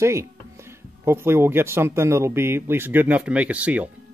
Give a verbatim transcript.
see. Hopefully we'll get something that'll be at least good enough to make a seal.